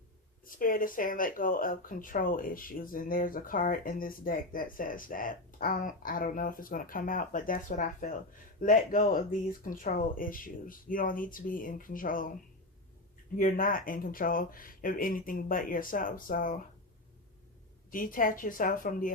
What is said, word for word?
Spirit is saying let go of control issues, and there's a card in this deck that says that. I don't, I don't know if it's going to come out, but that's what I feel. Let go of these control issues. You don't need to be in control. You're not in control of anything but yourself. So detach yourself from the